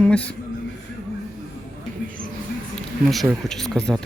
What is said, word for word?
Ну що я хочу сказати.